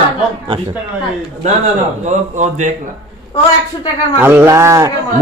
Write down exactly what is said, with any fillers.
না না না ও দেখ না ও একশো টাকার মাল আল্লাহ